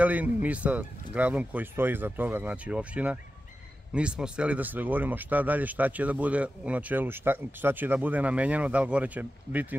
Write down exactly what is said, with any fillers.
Mi sa gradom koji stoji iza toga, znači opština, nismo seli da se dogovorimo šta dalje, šta će da bude u načelu, šta će da bude namenjeno, da li gore će biti